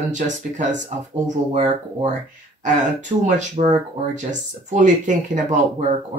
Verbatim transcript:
just because of overwork or uh, too much work or just fully thinking about work or